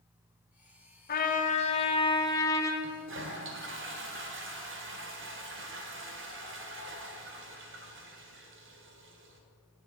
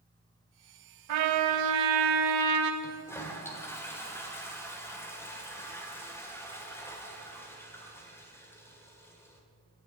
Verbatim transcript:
(no speech)